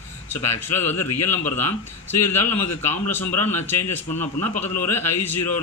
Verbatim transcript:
So இப்போ ஆக்சுவலாக அது வந்து ரியல் நம்பர் தான். ஸோ இருந்தாலும் நமக்கு காம்ப்ளெக்ஸ் நம்பராக நான் சேஞ்சஸ் பண்ணோம் அப்படின்னா பக்கத்தில் ஒரு ஐ ஜீரோ